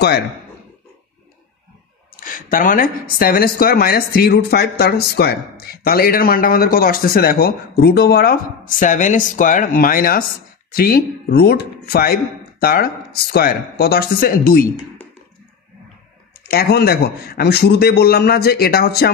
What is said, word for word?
square তার মানে seven square minus three root five তার স্কয়ার তাহলে এটার মানটা আমাদের কত আসতেছে দেখো root over of seven square minus three root five তার স্কয়ার কত আসতেছে দুই এখন দেখো আমি শুরুতেই বললাম না যে এটা হচ্ছে